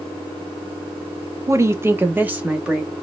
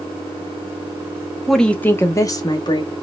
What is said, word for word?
What do you think of this, my brave?